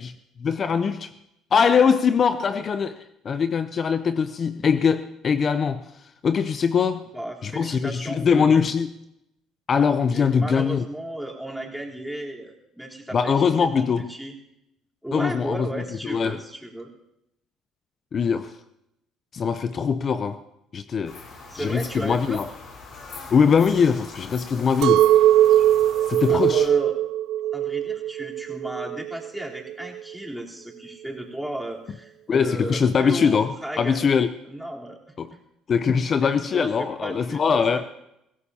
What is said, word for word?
Je vais faire un ult. Ah, elle est aussi morte avec un, avec un tir à la tête aussi, ég également. Ok, tu sais quoi? Bah, je pense que je vais utiliser mon ulti. Alors, on vient de gagner. Malheureusement, on a gagné. Même si bah, heureusement plutôt. Ulti. Heureusement, ouais, heureusement ouais, si, tu veux, si tu veux. Oui, ça m'a fait trop peur. Hein. J'étais. J'ai risqué de ma vie là. Oui, bah oui, parce que j'ai risqué de ma vie. C'était proche. Euh, à vrai dire, tu, tu m'as dépassé avec un kill, ce qui fait de toi. Euh, oui, c'est quelque chose d'habitude, hein. Habituel. Non, ouais. Oh. C'est quelque chose d'habituel, non? Laisse-moi, ouais.